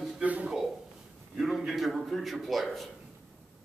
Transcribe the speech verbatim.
it's difficult. You don't get to recruit your players.